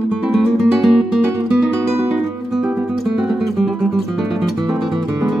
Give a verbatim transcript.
Thank you.